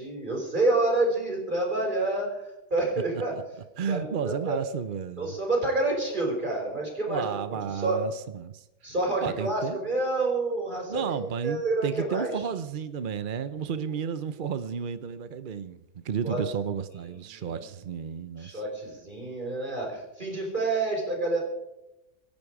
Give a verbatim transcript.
Eu sei a hora de trabalhar. Nossa, é massa, Então o velho. samba tá garantido, cara. Mas o que mais? Tu Ah, curte só, massa, massa. só Ó, rock tem que clássico ter. mesmo? Raça Não, mas negra? O tem que que ter um mais? forrozinho também, né? Como eu sou de Minas, um forrozinho aí também vai cair bem. Acredito que o pessoal vai gostar aí, uns shots assim aí, nossa. Shotzinho, né? Fim de festa, galera.